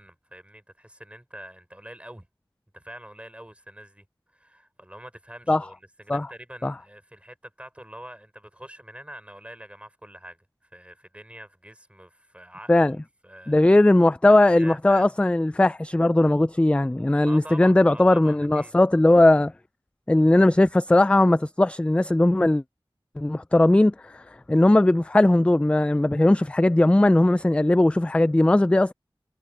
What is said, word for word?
فاهمني؟ انت تحس ان انت انت قليل قوي، انت فعلا قليل قوي وسط الناس دي. فاللي هو ما تفهمش، هو صح الانستجرام صح تقريبا صح. في الحته بتاعته اللي هو انت بتخش من هنا انا قليل يا جماعه في كل حاجه، في في دنيا، في جسم، في عقل، فعلا، ده في غير المحتوى نفسيه، المحتوى فاهم؟ اصلا الفاحش برضه اللي موجود فيه. يعني انا اه الانستجرام طبعا ده اه بيعتبر طبعا من اكيد. المنصات اللي هو اللي انا مش شايفها الصراحه ما تصلحش للناس اللي هم المحترمين، ان هم بيبقوا في حالهم دول، ما ما بيهمهمش في الحاجات دي عموما، ان هم مثلا يقلبوا ويشوفوا الحاجات دي. المناظر دي اصلا